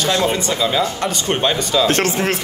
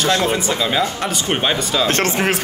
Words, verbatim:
Schreiben auf Instagram, ja? Alles cool, Vibe ist da. Ich hab das Gefühl,